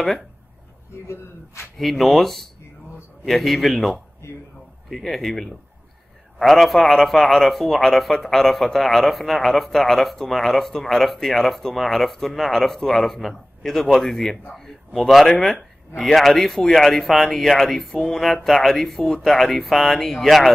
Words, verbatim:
he will he knows या he will know, ठीक है, he will know. عرفा عرفा عرفوا عرفت عرفتا عرفنا عرفता عرفتما عرفتم عرفتي عرفتما عرفتنا عرفتु عرفना. ये तो बहुत इजी है. मुदारिफ में यअरिफु यअरिफानी यअरिफूना तअरिफु तअरिफानी